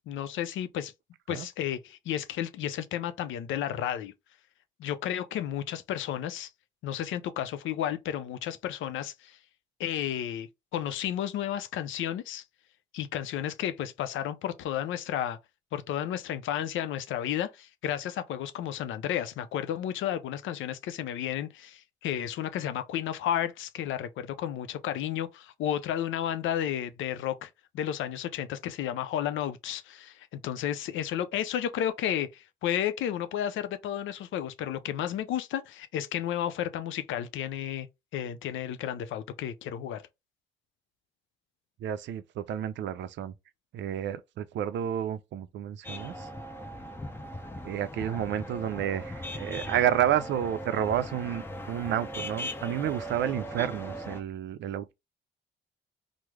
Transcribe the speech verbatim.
No sé si, pues, Ajá. pues, eh, y es que el, y es el tema también de la radio. Yo creo que muchas personas, no sé si en tu caso fue igual, pero muchas personas eh, conocimos nuevas canciones y canciones que pues pasaron por toda nuestra, por toda nuestra infancia, nuestra vida, gracias a juegos como San Andreas. Me acuerdo mucho de algunas canciones que se me vienen, que es una que se llama Queen of Hearts, que la recuerdo con mucho cariño, u otra de una banda de, de rock de los años ochenta que se llama Hall and Oates. Entonces, eso, es lo, eso yo creo que puede que uno pueda hacer de todo en esos juegos, pero lo que más me gusta es qué nueva oferta musical tiene, eh, tiene el Grand Theft Auto que quiero jugar. Ya sí, totalmente la razón. Eh, recuerdo, como tú mencionas, eh, aquellos momentos donde eh, agarrabas o te robabas un, un auto, ¿no? A mí me gustaba el Infernus, el, el, au-